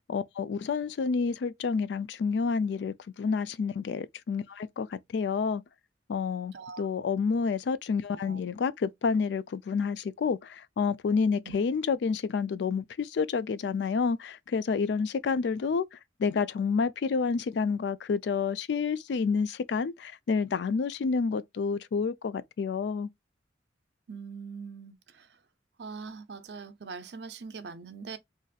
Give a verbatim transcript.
어 우선순위 설정이랑 중요한 일을 구분하시는 게 중요할 것 같아요. 어 또 업무에서 중요한 일과 급한 일을 구분하시고 어 본인의 개인적인 시간도 너무 필수적이잖아요. 그래서 이런 시간들도 내가 정말 필요한 시간과 그저 쉴 수 있는 시간을 나누시는 것도 좋을 것 같아요. 음. 아 맞아요. 그 말씀하신 게 맞는데